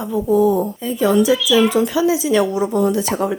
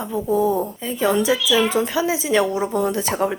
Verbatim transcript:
나보고 애기 언제쯤 좀 편해지냐고 물어보는데 제가 볼